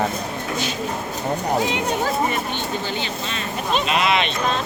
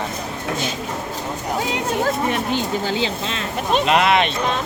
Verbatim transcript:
แทนที่จะมาเลี้ยงบ้าได้